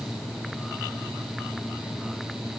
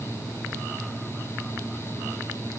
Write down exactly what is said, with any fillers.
(no speech)